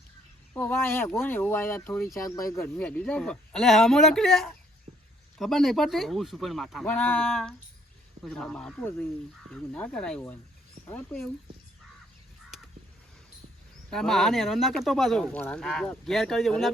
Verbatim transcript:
ઓ Y હે કોણ એવું વાય થોડી શાકભાજી ગરમી હેડી જાય અલે હામો રકડ્યા ખબર નહીં પડતી હું સુપર માથા પણ બાપો એવું ના કરાય હોય હા તો એવું તાર માં આને ના કરતો પાછો ઘેર કરી દે